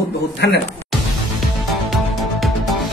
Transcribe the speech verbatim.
बहुत बहुत धन्यवाद।